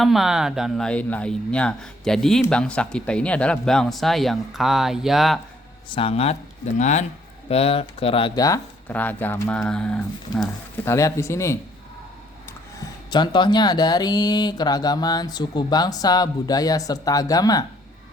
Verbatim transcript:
dan lain-lainnya. Jadi bangsa kita ini adalah bangsa yang kaya sangat dengan keraga keragaman. Nah, kita lihat di sini. Contohnya dari keragaman suku bangsa, budaya serta agama.